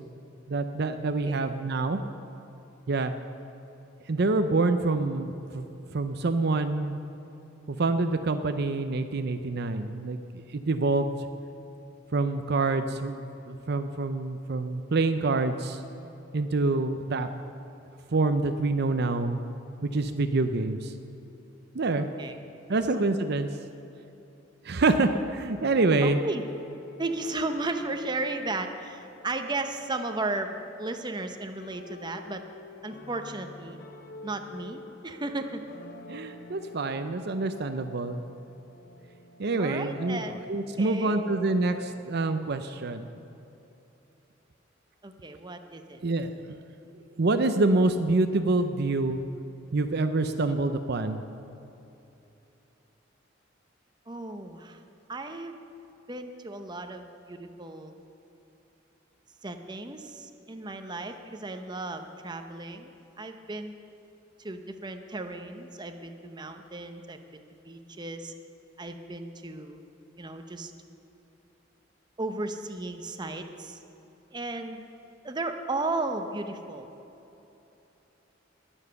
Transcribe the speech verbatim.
that that, that we have now. Yeah, and they were born from from someone who founded the company in eighteen eighty-nine. Like it evolved from cards, from from from playing cards into that form that we know now, which is video games. There, that's a coincidence. Anyway, Okay. Thank you so much for sharing that. I guess some of our listeners can relate to that, but unfortunately, not me. that's fine. That's understandable. All Anyway, right then. let's move on to Okay. the next um, question. Okay, what is it? Yeah. What is the most beautiful view you've ever stumbled upon? Oh, I've been to a lot of beautiful settings in my life because I love traveling. I've been to different terrains. I've been to mountains, I've been to beaches, I've been to, you know, just overseeing sites. And they're all beautiful.